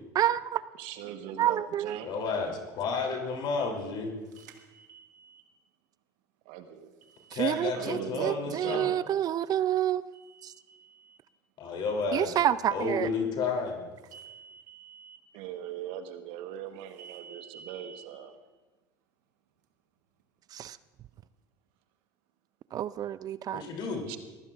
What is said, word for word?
Shit just don't change. Your ass quiet as the mouse, G. I just can't Oh, your ass you sound tired. Overly tired. Yeah, yeah, I just got real money, you know, just today, so. Overly tired. What you do?